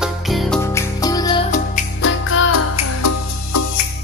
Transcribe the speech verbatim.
(no speech)